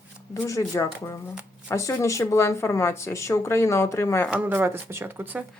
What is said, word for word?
Дуже дякуємо. А сьогодні ще була інформація, що Україна отримає... А ну давайте спочатку це.